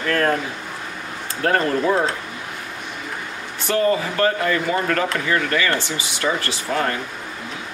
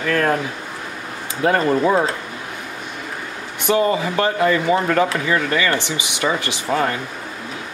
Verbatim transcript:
and then it would work. So, but I warmed it up in here today and it seems to start just fine.